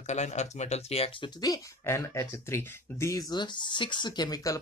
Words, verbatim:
alkaline earth metals reacts with the N H three. These six chemical